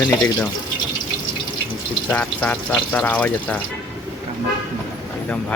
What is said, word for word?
नीट एकदम चार चार चार चार आवाज येता एकदम